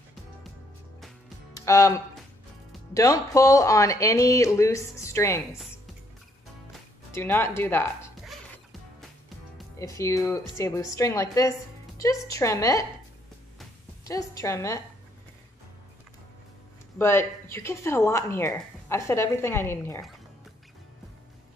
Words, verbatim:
Um, don't pull on any loose strings. Do not do that. If you see a loose string like this, just trim it. Just trim it. But you can fit a lot in here. I fit everything I need in here.